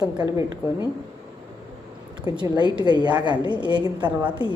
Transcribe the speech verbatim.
మొత్తం కలిపెట్టుకొని కొంచెం లైట్గా వేగాలి. వేగిన తర్వాత